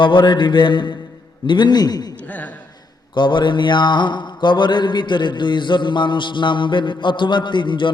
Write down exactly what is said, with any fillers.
কবরে দিবেন, নিবেননি? কবরে নিয়া কবরের ভিতরে দুইজন মানুষ নামবেন অথবা তিনজন